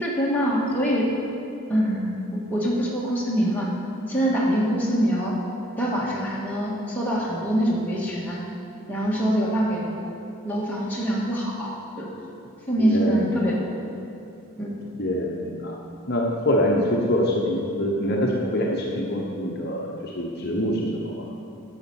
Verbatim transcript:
是真的啊，所以，嗯，我我就不说公司名了，现在打那个公司名儿，在网上还能搜到很多那种维权，然后说这个烂尾楼楼房质量不好，就负面新闻特别多。嗯。也啊，那后来你去做视频公司，你在他怎么会演视频公司你的就是职务是什么吗？